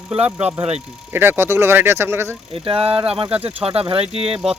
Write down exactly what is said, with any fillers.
গোলাপ ডব ভ্যারাইটি। এটা কতগুলো ভ্যারাইটি আছে আপনার কাছে? এটার আমার কাছে ছটা ভ্যারাইটি